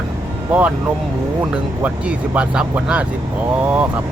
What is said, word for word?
ป้อนนมหมูหนึ่งขวดยี่สิบบาทสามขวดห้าสิบอ๋อครับ